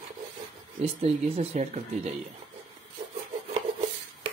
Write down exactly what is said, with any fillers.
इस तरीके से सेट करते जाइए।